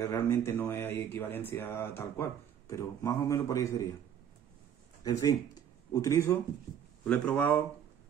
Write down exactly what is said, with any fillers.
Realmente no hay equivalencia tal cual, pero más o menos por ahí sería. En fin, utilizo, lo he probado,